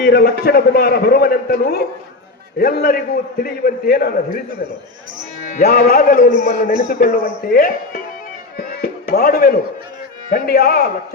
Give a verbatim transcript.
ಲಕ್ಷಣ ಕುಮಾರ ಬರುವನೆಂತಲೂ ಎಲ್ಲರಿಗೂ ತಿಳಿಯುವಂತೆಯೇ ನಾನು ತಿಳಿಸುವೆನು. ಯಾವಾಗಲೂ ನಿಮ್ಮನ್ನು ನೆನೆಸಿಕೊಳ್ಳುವಂತೆಯೇ ಮಾಡುವೆನು. ಖಂಡಿಯ